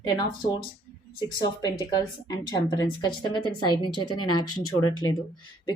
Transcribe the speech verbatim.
Ten of swords, six of pentacles and temperance. ఖచ్చితంగా తన side నుంచి అయితే నేను యాక్షన్ చూడట్లేదు.